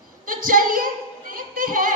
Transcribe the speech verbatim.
तो चलिए देखते हैं